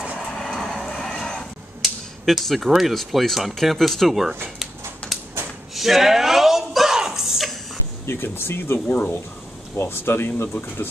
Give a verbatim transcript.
It's the greatest place on campus to work. Shell Books! You can see the world while studying the Book of Discovery.